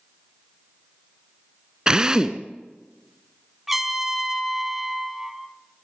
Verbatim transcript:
(no speech)